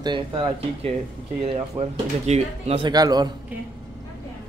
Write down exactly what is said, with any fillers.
de estar aquí que, que ir allá afuera. Y que aquí no hace calor. ¿Qué?